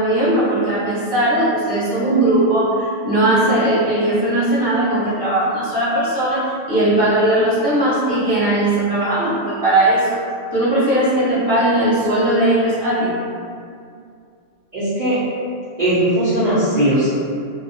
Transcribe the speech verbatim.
gobierno, porque a pesar de que ustedes son un grupo, no hace el el jefe no hace nada con que trabaje una sola persona y él págale a los demás y que nadie esté trabajando, porque para eso, ¿tú no prefieres que te paguen el sueldo de ellos a ti? Es que, eh, no funciona así, o